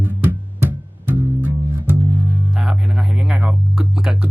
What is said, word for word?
นะครับเห็นนะครับเห็นง่ายๆก็มันก็